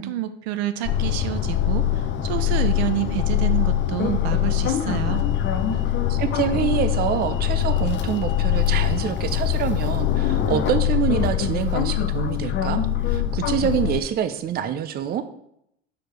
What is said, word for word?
공통 목표를 찾기 쉬워지고 소수 의견이 배제되는 것도 막을 수 있어요. 실제 회의에서 최소 공통 목표를 자연스럽게 찾으려면 어떤 질문이나 진행 방식이 도움이 될까? 구체적인 예시가 있으면 알려줘.